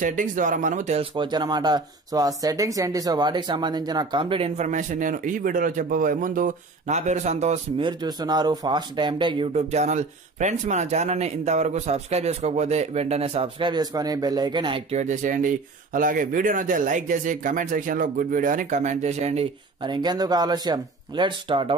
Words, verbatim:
Settings ద్వారా మనము తెలుసుకోవచ్చు అనమాట. సో ఆ సెట్టింగ్స్ ఏంటి, సో వాటికి సంబంధించిన కంప్లీట్ ఇన్ఫర్మేషన్ నేను ఈ వీడియోలో చెప్పబోయే ముందు, నా పేరు సంతోష్, మీరు చూస్తున్నారు fast time tech YouTube channel. Friends, మన ఛానల్ ని ఇంతవరకు సబ్స్క్రైబ్ చేసుకోకపోతే వెంటనే సబ్స్క్రైబ్ చేసుకుని బెల్ ఐకాన్ యాక్టివేట్ చేసేయండి. అలాగే వీడియో నచ్చితే లైక్ చేసి కమెంట్ సెక్షన్ లో గుడ్ వీడియో అని కమెంట్ చేసేయండి. మరి ఇంకెందుకు ఆలస్యం, లెట్స్ స్టార్ట్.